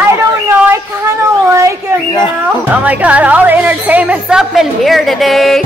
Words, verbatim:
I don't know, I kind of like him now. Oh my god, all the entertainment's up in here today.